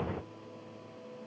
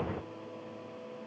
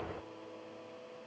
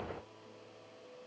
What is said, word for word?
(no speech)